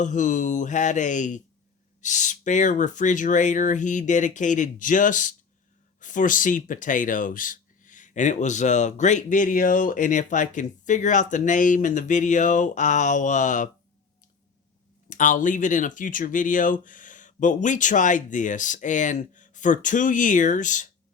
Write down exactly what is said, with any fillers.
who had a spare refrigerator he dedicated just for seed potatoes. And it was a great video, and if I can figure out the name in the video, I'll uh, I'll leave it in a future video. But we tried this, and for two years,